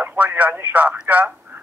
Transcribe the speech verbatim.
خۆی یانی شاخەکە